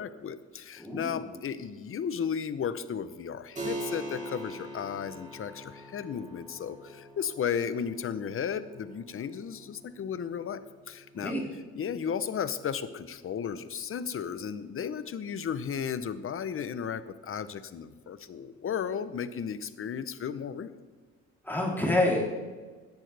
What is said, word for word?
interact with. Now, it usually works through a V R headset that covers your eyes and tracks your head movements. So this way, when you turn your head, the view changes just like it would in real life. Now, Neat. yeah, you also have special controllers or sensors, and they let you use your hands or body to interact with objects in the virtual world, making the experience feel more real. Okay.